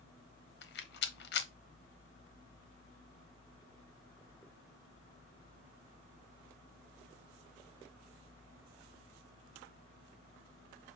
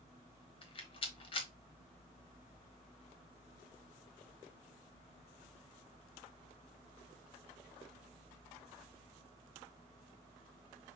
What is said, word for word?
(no speech)